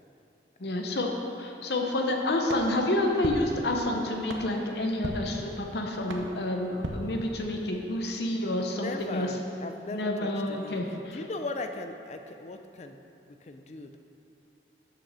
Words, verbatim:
Yeah. So so for the asang, have you ever used asang to make like any other soup apart from um maybe to make a goosey or something else? Never. I've never Never. touched any. Okay. Do you know what I can? I can. What can we can do?